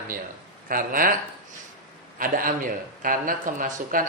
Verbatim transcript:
amil. Karena ada amil, karena kemasukan